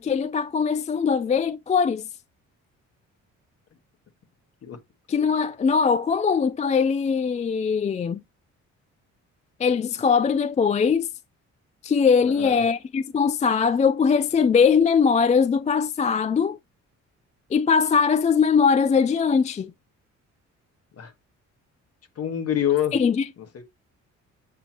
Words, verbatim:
que ele tá começando a ver cores, que não é, não é o comum. Então ele ele descobre depois que ele Ah, é responsável por receber memórias do passado e passar essas memórias adiante. ah, tipo um griot, Sim, de- não sei.